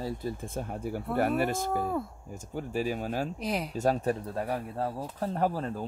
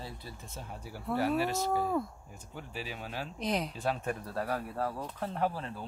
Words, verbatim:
일주일 돼서 아직은 뿌리 안 내렸을 거예요. 그래서 뿌리 내리면은 예. 이 상태로 나가기도 하고 큰 화분에 놓으면